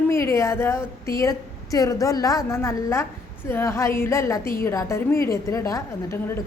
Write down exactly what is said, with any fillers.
Medium, അത് തീരെ ചെറുതല്ല എന്നാൽ നല്ല ഹൈയിലല്ല തീ ഇടാട്ടോ, ഒരു മീഡിയത്തിലിടുക. എന്നിട്ട് ഇങ്ങോട്ട് എടുക്കുക.